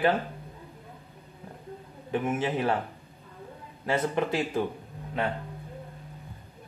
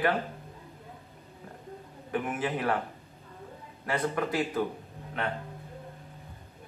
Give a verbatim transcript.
kan dengungnya hilang. Nah seperti itu. Nah